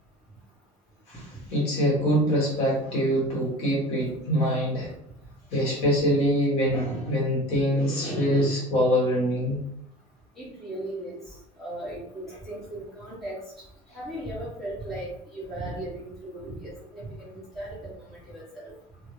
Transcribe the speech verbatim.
It's a good perspective to keep in mind, especially when when things feels overwhelming. It really is. Uh, it puts things in context. Have you ever felt like you were living through a significant historical moment yourself?